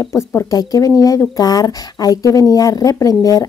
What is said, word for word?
Pues porque hay que venir a educar, hay que venir a reprender,